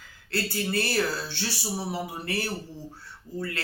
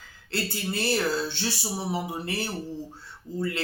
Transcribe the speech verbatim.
était né euh, juste au moment donné où, où les